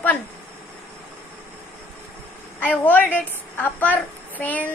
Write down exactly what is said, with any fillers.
open. I hold its upper fin